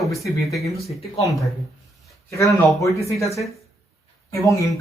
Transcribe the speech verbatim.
OBC বিতে কিন্তু সিটটি কম থাকে, সেখানে নব্বইটি সিট আছে এবং